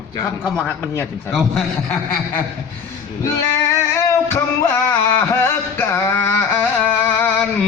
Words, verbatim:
คำว่าฮักมันเฮียถึงสันแล้วคำว่าฮักกัน